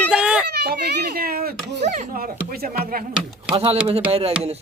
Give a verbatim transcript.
तपाईँ किन त्यहाँ पैसा मात्र राख्नु खसालेपछि बाहिर राखिदिनुहोस्।